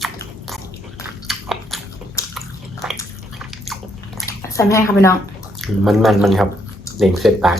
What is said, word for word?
ใส่แห้งครับพี่น้องมันมันมันครับเด่งเสร็จปาก